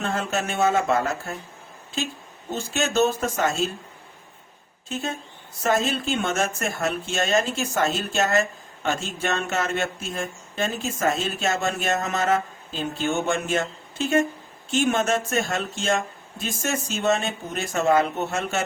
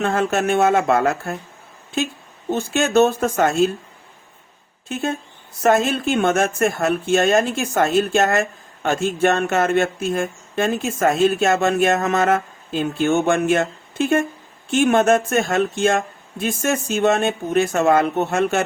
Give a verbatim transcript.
हल करने वाला बालक है, ठीक। उसके दोस्त साहिल, ठीक है, साहिल की मदद से हल किया, यानी कि साहिल क्या है, अधिक जानकार व्यक्ति है, यानी कि साहिल क्या बन गया, हमारा एम के ओ बन गया, ठीक है। की मदद से हल किया, जिससे शिवा ने पूरे सवाल को हल कर